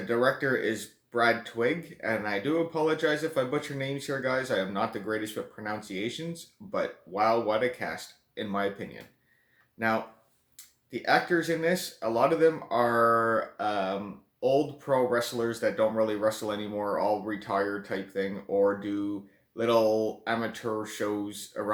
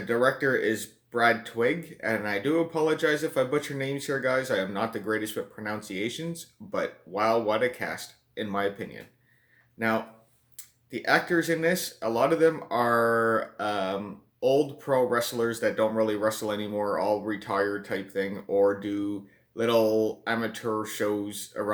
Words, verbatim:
The director is Brad Twigg, and I do apologize if I butcher names here, guys. I am not the greatest with pronunciations, but wow, what a cast, in my opinion. Now, the actors in this, a lot of them are um, old pro wrestlers that don't really wrestle anymore, all retired type thing, or do little amateur shows around